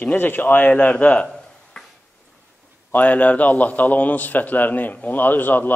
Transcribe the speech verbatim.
Necə ki, ayələrdə ayələrdə Allah Taala onun sifətlərini, onun öz adlarını